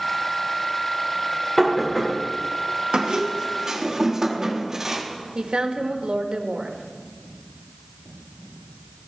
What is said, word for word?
He found him with Lord Devore.